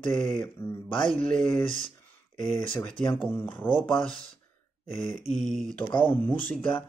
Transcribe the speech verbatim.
de bailes, eh, se vestían con ropas eh, y tocaban música